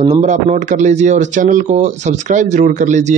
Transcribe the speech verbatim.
Number आप note कर लीजिए और इस चैनल को सब्सक्राइब जरूर कर लीजिए।